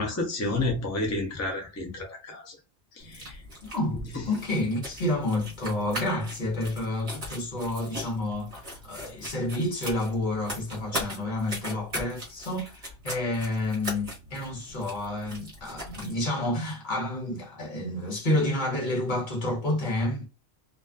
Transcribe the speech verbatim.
una stazione e poi rientrare, rientrare a casa. Oh, ok, mi ispira molto, grazie per eh, tutto il suo, diciamo, eh, il servizio e il lavoro che sta facendo, veramente lo apprezzo e, e non so, eh, ah, diciamo, ah, eh, spero di non averle rubato troppo tempo.